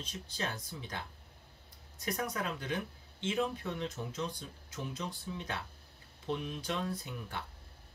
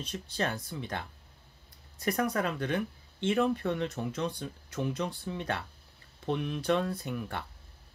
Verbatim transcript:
쉽지 않습니다. 세상 사람들은 이런 표현을 종종, 쓰, 종종 씁니다. 본전 생각,